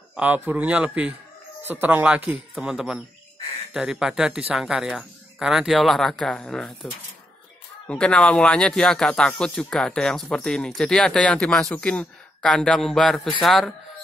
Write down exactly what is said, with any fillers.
uh, burungnya lebih strong lagi teman-teman daripada di sangkar ya, karena dia olahraga. Nah tuh mungkin awal mulanya dia agak takut juga, ada yang seperti ini. Jadi ada yang dimasukin kandang bar besar,